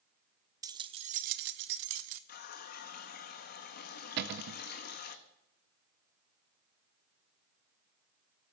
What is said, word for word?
(no speech)